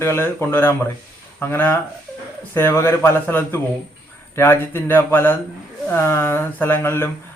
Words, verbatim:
കൊണ്ടുവരാൻ പറയും. അങ്ങനെ സേവകർ പല സ്ഥലത്ത് പോകും. രാജ്യത്തിൻ്റെ പല സ്ഥലങ്ങളിലും